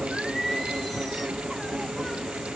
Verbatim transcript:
(no speech)